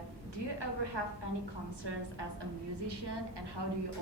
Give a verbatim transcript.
Do you ever have any concerns as a musician, and how do you